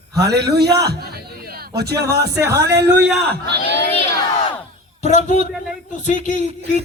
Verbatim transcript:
Hallelujah, ਉੱਚੀ ਆਵਾਜ਼ ਸੇ hallelujah. ਪ੍ਰਭੂ ਦੇ ਲਈ ਤੁਸੀਂ ਕੀ